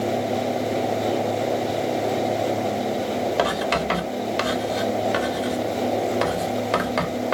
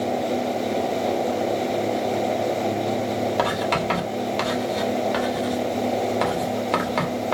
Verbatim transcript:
(no speech)